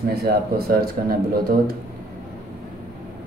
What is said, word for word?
इसमें से आपको सर्च करना है ब्लूटूथ।